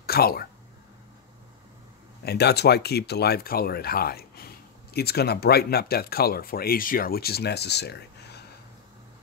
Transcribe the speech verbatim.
color. And that's why I keep the live color at high. It's going to brighten up that color for H D R, which is necessary.